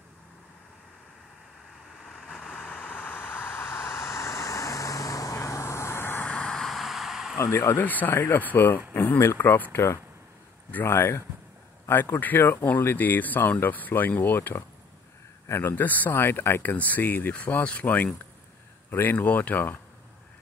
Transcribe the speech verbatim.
On the other side of uh, Millcroft uh, Drive, I could hear only the sound of flowing water. And on this side, I can see the fast flowing rainwater